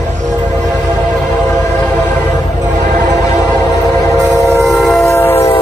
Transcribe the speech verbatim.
(no speech)